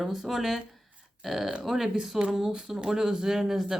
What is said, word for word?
Öyle öyle bir sorumluluqsun, öyle öz üzerinizdə